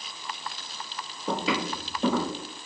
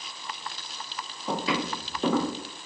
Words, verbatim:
(no speech)